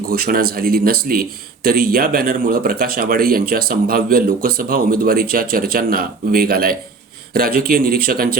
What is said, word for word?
घोषणा झालेली नसली तरी या बॅनरमुळे प्रकाश आवाडे यांच्या संभाव्य लोकसभा उमेदवारीच्या चर्चांना वेग आलाय। राजकीय निरीक्षकांच्या